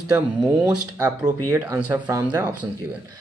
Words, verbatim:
the most appropriate answer from the options given.